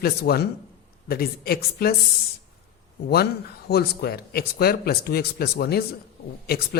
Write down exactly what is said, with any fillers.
plus one, that is x plus one whole square. X square plus two x plus one is x plus